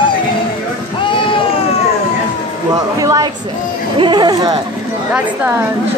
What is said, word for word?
Well, he likes it. What's that? That's the